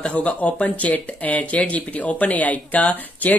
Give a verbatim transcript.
होगा open chat chat GPT open AI का chat